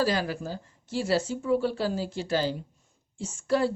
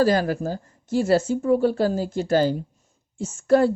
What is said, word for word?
ध्यान रखना कि रेसिप्रोकल करने के टाइम इसका